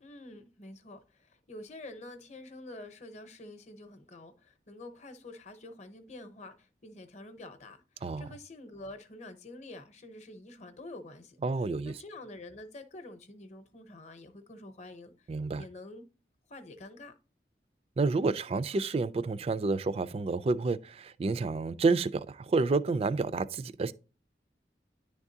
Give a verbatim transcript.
嗯，没错，有些人呢，天生的社交适应性就很高，能够快速察觉环境变化，并且调整表达。这和哦性格、成长经历啊，甚至是遗传都有关系。哦，有意思，那这样的人呢，在各种群体中，通常啊也会更受欢迎，明白。也能化解尴尬。那如果长期适应不同圈子的说话风格，会不会影响真实表达，或者说更难表达自己的